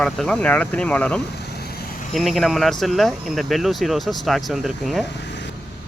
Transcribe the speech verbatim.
வளர்த்துக்கலாம், நிலத்துலையும் வளரும். இன்றைக்கி நம்ம நர்சரியில் இந்த பெல்லூசி ரோஸஸ் ஸ்டாக்ஸ் வந்துருக்குங்க.